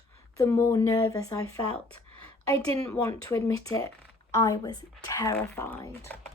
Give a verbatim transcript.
the more nervous I felt. I didn't want to admit it. I was terrified.